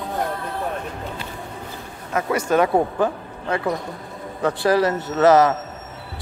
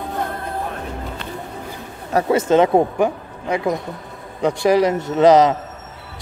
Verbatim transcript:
Ah, questa è la coppa, eccola qua, la challenge, la